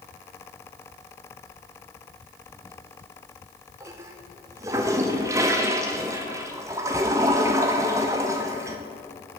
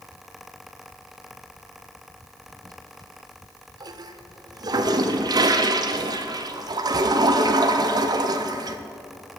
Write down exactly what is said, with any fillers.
(no speech)